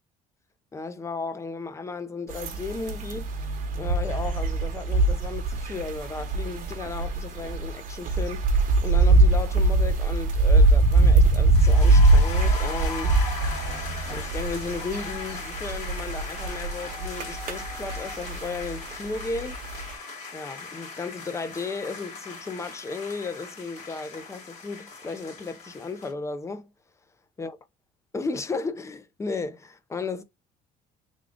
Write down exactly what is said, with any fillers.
Ja, ich war auch irgendwann mal einmal in so einem drei D-Movie. Da war ich auch, also das hat mich, das war mir zu viel. Also da fliegen die Dinger da auch, das war irgendwie so ein Actionfilm. Und dann noch die laute Musik und äh, das war mir echt alles zu anstrengend. Ähm, also ich denke, so eine Film, wo man da einfach mehr so ein Gesprächsplot ist, dafür soll ja ins Kino gehen. Ja, das ganze drei D ist ein zu too much irgendwie, das ist ein, da so kostet viel, gleich einen epileptischen Anfall oder so. Ja. Und nee. Und das